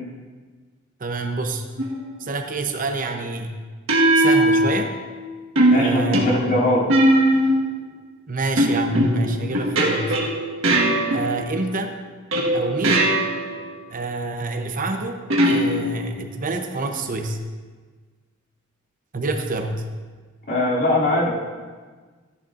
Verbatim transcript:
تمام، بص اسالك ايه سؤال يعني سهل شويه. ماشي، ما تديني آه اختيارات. ماشي يا عم، ماشي هجيب لك اختيارات. آه امتى او مين آه اللي في عهده آه اتبنت قناه السويس؟ هدي لك اختيارات. آه لا، انا عارف.